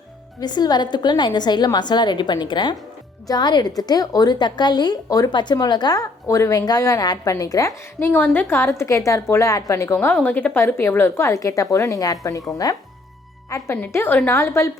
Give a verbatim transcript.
Whistle வரத்துக்குள்ளே நான் இந்த சைடில் மசாலா ரெடி பண்ணிக்கிறேன். ஜார் எடுத்துகிட்டு ஒரு தக்காளி, ஒரு பச்சை மிளகா, ஒரு வெங்காயம் ஆட் பண்ணிக்கிறேன். நீங்கள் வந்து காரத்துக்கு ஏற்றாற் போல் ஆட் பண்ணிக்கோங்க. உங்கள்கிட்ட பருப்பு எவ்வளோ இருக்கோ அதுக்கேற்ற போல் நீங்கள் ஆட் பண்ணிக்கோங்க. ஆட் பண்ணிவிட்டு ஒரு நாலு பல்